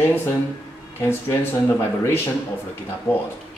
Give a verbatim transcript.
strengthen, can strengthen the vibration of the guitar board.